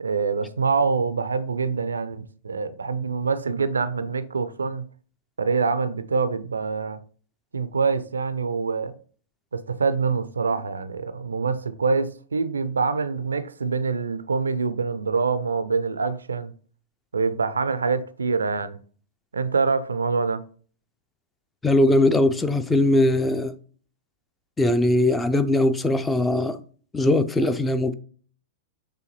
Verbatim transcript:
آه، بسمعه وبحبه جدا يعني. بس- آه، بحب الممثل جدا أحمد مكي، وخصوصا فريق العمل بتاعه بيبقى تيم كويس يعني، وبستفاد منه الصراحة يعني. ممثل كويس فيه، بيبقى عامل ميكس بين الكوميدي وبين الدراما وبين الأكشن، وبيبقى عامل حاجات كتيرة يعني. أنت إيه رأيك في الموضوع ده؟ حلو جامد أوي بصراحة فيلم، آه، يعني عجبني أوي بصراحة ذوقك في الأفلام.